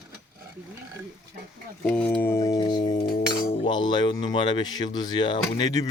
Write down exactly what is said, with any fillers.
Oo, vallahi on numara beş yıldız ya. Bu ne dübü